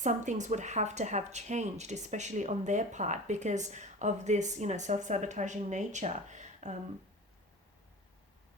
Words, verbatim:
some things would have to have changed, especially on their part, because of this, you know, self-sabotaging nature. Um,